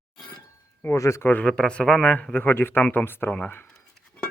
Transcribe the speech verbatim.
Łożysko już wyprasowane, wychodzi w tamtą stronę.